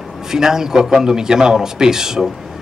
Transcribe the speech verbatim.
financo a quando mi chiamavano spesso